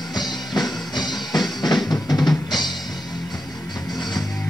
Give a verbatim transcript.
(no speech)